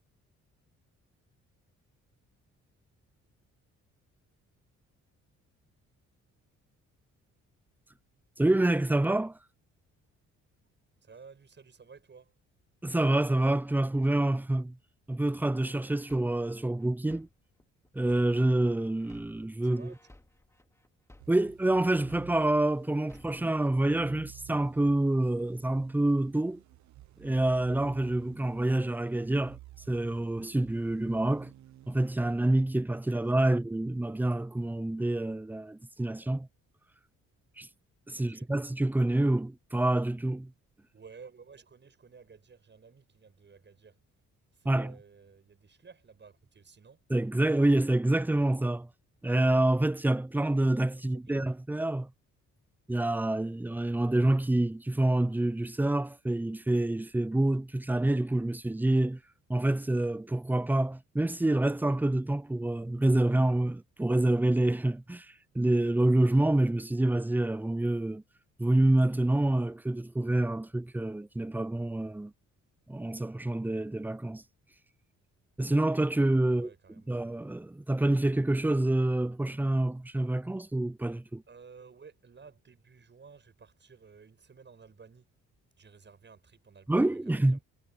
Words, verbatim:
Salut mec, ça va? Salut, salut, ça va et toi? Ça va, ça va. Tu m'as trouvé un, un peu en train de chercher sur, euh, sur Booking. Euh, je, je C'est veux... vrai? Oui, euh, en fait, je prépare euh, pour mon prochain voyage, même si c'est un peu, euh, c'est un peu tôt. Et euh, là, en fait, je book un voyage à Agadir, c'est au sud du, du Maroc. En fait, il y a un ami qui est parti là-bas et il m'a bien recommandé euh, la destination. Je ne sais Ok. pas si tu connais ou pas du tout. Ouais, ouais, ouais, je connais, je connais Agadir. J'ai un ami qui vient de Agadir. C'est, Ah, euh, il y a des schlech là-bas à côté aussi, non? c'est exact, oui, c'est exactement ça. Et, euh, en fait, il y a plein de- d'activités à faire. Il y a, il y a- il y a des gens qui, qui font du, du surf et il fait, il fait beau toute l'année. Du coup, je me suis dit, en fait, euh, pourquoi pas, même s'il reste un peu de temps pour euh, réserver, un- pour réserver les, les, le logement, mais je me suis dit, vas-y, euh, vaut mieux, vaut mieux maintenant euh, que de trouver un truc euh, qui n'est pas bon euh, en s'approchant des, des vacances. Et sinon, toi, tu Ouais, carrément. as planifié quelque chose euh, prochain, prochaines vacances ou pas du tout? Euh, ouais, là, début juin, je vais partir euh, une semaine en Albanie. J'ai réservé un trip en Ah Albanie avec un oui? ami à moi.